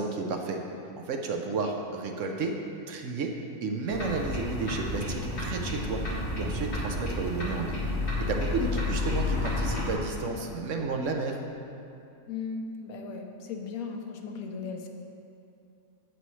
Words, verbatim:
qui est parfait. En fait, tu vas pouvoir récolter, trier et même analyser les déchets plastiques près de chez toi et ensuite transmettre les données en ligne. Et tu as beaucoup d'équipes justement qui participent à distance, même loin de la mer. Hmm, bah ouais, c'est bien, hein, franchement, que les données, elles